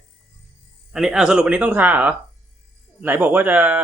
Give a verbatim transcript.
อันนี้อ่ะสรุปอันนี้ต้องทาเหรอไหนบอกว่าจะ